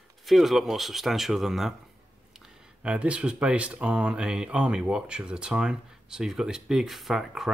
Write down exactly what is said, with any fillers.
Feels a lot more substantial than that. Uh, this was based on an army watch of the time, so you've got this big fat crown.